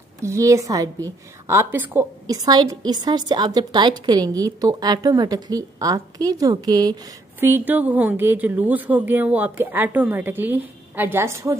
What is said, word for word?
ये साइड भी आप इसको इस साइड इस साइड से आप जब टाइट करेंगी तो ऑटोमेटिकली आपके जो के फीट होंगे जो लूज हो गए हैं वो आपके ऑटोमेटिकली एडजस्ट हो